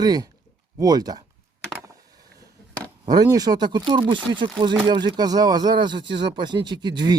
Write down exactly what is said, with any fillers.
три вольта. Раніше отаку торбу свічок возив, я вже казав, а зараз оці запаснички дві.